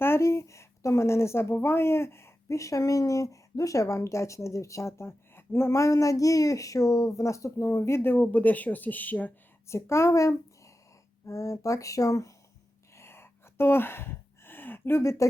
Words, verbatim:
коментарі. Хто мене не забуває, пише мені. Дуже вам вдячна, дівчата. Маю надію, що в наступному відео буде щось іще цікаве. Так що, хто любить такі